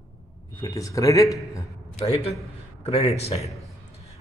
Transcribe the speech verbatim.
If it is credit, write credit side.